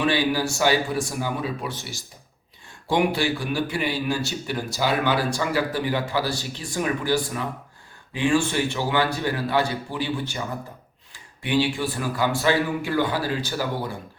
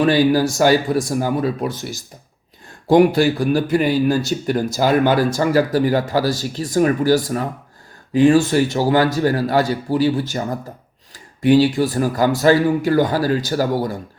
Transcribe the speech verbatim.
에 있는 사이프러스 나무를 볼 수 있다. 공터의 건너편에 있는 집들은 잘 마른 장작더미가 타듯이 기승을 부렸으나 리누스의 조그만 집에는 아직 불이 붙지 않았다. 비니 교수는 감사의 눈길로 하늘을 쳐다보고는